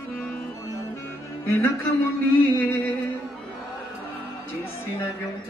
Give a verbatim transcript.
Inakamwambie jinsi navyo